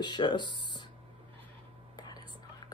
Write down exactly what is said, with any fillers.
Delicious.